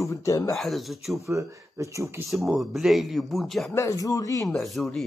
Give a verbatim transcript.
تشوف انت محرز، تشوف تشوف كيسموه بلايلي وبونجاح معزولين معزولين.